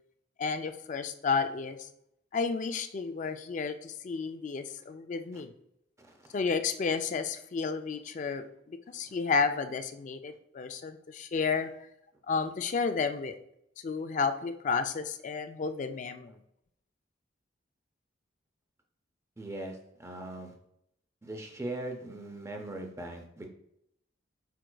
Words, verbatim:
And your first thought is, I wish they were here to see this with me. So your experiences feel richer because you have a designated person to share, um, to share them with, to help you process and hold the memory. Yes, um, the shared memory bank